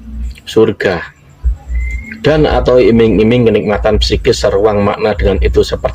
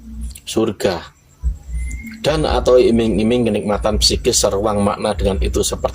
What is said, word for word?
surga dan atau iming-iming kenikmatan psikis seruang makna dengan itu seperti